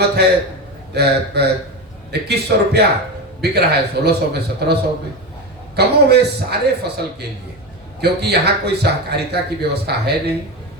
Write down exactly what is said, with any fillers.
है इक्कीस सौ रुपया, बिक रहा है सोलह सौ में, सत्रह सौ में। कमोवेश सारे फसल के लिए, क्योंकि यहाँ कोई सहकारिता की व्यवस्था है नहीं।